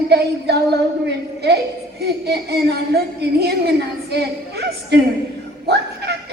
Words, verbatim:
days all over his face, and I looked at him and I said, Pastor, what happened?